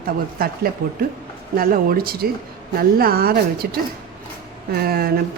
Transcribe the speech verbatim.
ஒரு தட்டில் போட்டு நல்லா ஒடிச்சிட்டு நல்லா ஆற வச்சுட்டு